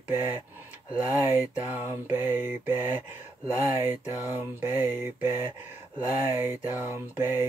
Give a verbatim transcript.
baby, lie down, baby, lie down, baby, lie down, baby.